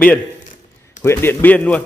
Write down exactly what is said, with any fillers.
Biên, huyện Điện Biên luôn.